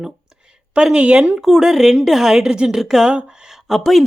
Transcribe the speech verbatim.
பாருங்கள், என் கூட ரெண்டு ஹைட்ரஜன் இருக்கா? அப்போ இந்த